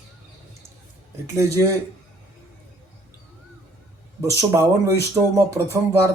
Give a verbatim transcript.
એટલે જે બસો બાવન વૈષ્ણવમાં પ્રથમવાર